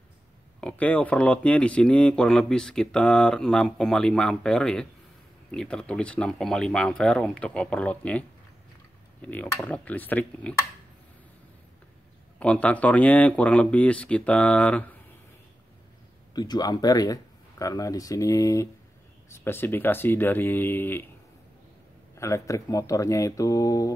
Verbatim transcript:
Oke, overloadnya di sini kurang lebih sekitar enam koma lima ampere ya. Ini tertulis enam koma lima ampere untuk overloadnya. Jadi overload listrik ini. Kontaktornya kurang lebih sekitar tujuh ampere ya. Karena di sini spesifikasi dari elektrik motornya itu